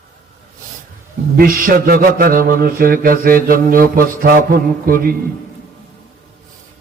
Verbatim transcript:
বিশ্ব জগতের মানুষের কাছে জন্য উপস্থাপন করি।